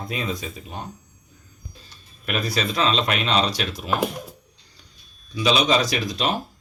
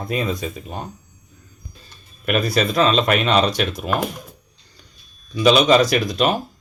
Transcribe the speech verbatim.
அதையும் இதை சேர்த்துக்கலாம். எல்லாத்தையும் சேர்த்துட்டோம். நல்லா ஃபைனாக அரைச்சி எடுத்துருவோம். இந்த அளவுக்கு அரைச்சி எடுத்துட்டோம்.